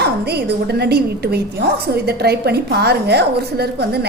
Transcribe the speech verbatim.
வந்து இது உடனடி வீட்டு வைத்தியம். ஸோ இதை ட்ரை பண்ணி பாருங்கள். ஒரு சிலருக்கு வந்து